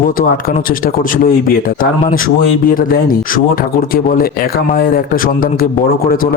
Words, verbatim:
শুভ তো আটকানোর চেষ্টা করছিল এই বিয়েটা, তার মানে শুভ এই বিয়েটা দেয়নি। শুভ ঠাকুরকে বলে একা মায়ের একটা সন্তানকে বড় করে তোলা